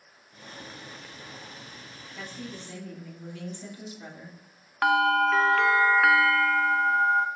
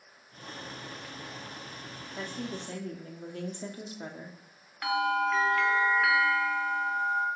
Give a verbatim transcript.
Cassidy the same evening, Lavine said to his brother,